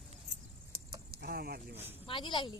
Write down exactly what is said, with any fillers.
हा मारली मारली माझी लागली.